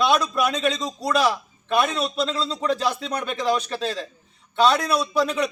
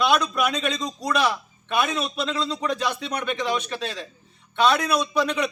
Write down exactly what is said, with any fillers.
ಕಾಡು ಪ್ರಾಣಿಗಳಿಗೂ ಕೂಡ ಕಾಡಿನ ಉತ್ಪನ್ನಗಳನ್ನು ಕೂಡ ಜಾಸ್ತಿ ಮಾಡಬೇಕಾದ ಅವಶ್ಯಕತೆ ಇದೆ. ಕಾಡಿನ ಉತ್ಪನ್ನಗಳು